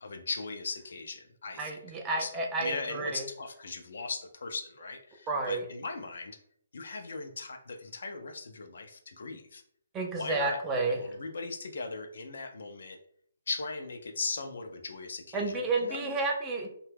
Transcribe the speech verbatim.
of a joyous occasion, I I think, yeah, I I personally. I Yeah, and it's agree. tough 'cause you've lost the person, right? But Right. in my mind, you have your enti the entire rest of your life to grieve. Why not, Exactly. while everybody's together in that moment, try and make it somewhat of a joyous And occasion? be and And that be happy